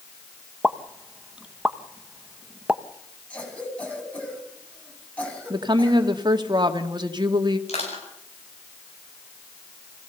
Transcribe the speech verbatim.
The coming of the first robin was a jubilee.